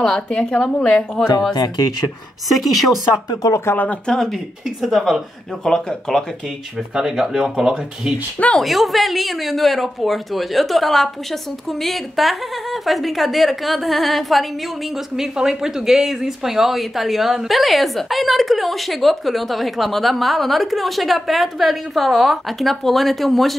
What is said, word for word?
lá, tem aquela mulher horrorosa. Tem, tem a Kate. Você que encheu o saco pra eu colocar lá na thumb? O que, que você tá falando? Leon, coloca, coloca a Kate, vai ficar legal. Leon, coloca a Kate. Não, e o velhinho no, no aeroporto hoje? Eu tô tá lá, puxa assunto comigo, tá? Faz brincadeira, canta, fala em mil línguas comigo, falou em português, em espanhol, em italiano. Beleza. Aí na hora que o Leon chegou, porque o Leon tava reclamando da mala, na hora que o Leon chega perto, o velhinho fala, ó, aqui na Polônia tem um monte